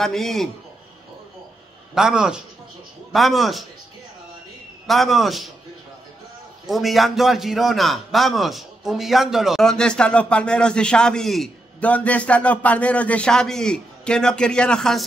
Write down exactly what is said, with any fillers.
Dani. Vamos. Vamos. Vamos. Humillando al Girona. Vamos. Humillándolo. ¿Dónde están los palmeros de Xavi? ¿Dónde están los palmeros de Xavi? Que no querían a Hansi.